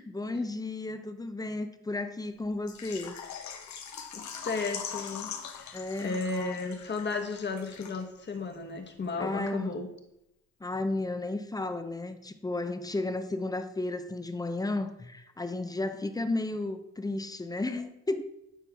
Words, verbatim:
Bom dia, tudo bem aqui- por aqui com você? Certo. É, É, saudade já do final de semana, né? Que mal ai, acabou. ai, menina, nem fala, né? Tipo, a gente chega na segunda-feira, assim, de manhã, a gente já fica meio triste, né?